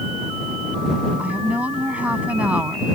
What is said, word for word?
I have known her half an hour.